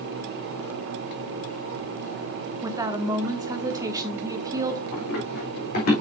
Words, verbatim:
Without a moment's hesitation, he appealed